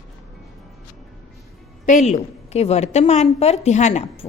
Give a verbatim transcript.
પહેલું કે વર્તમાન પર ધ્યાન આપવું.